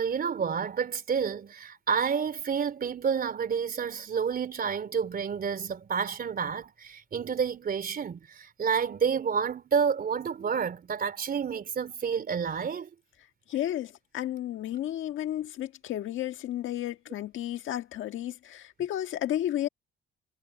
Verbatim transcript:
You know what? But still, I feel people nowadays are slowly trying to bring this uh, passion back into the equation. Like they want to want to work that actually makes them feel alive. Yes, and many even switch careers in their twenties or thirties because they realize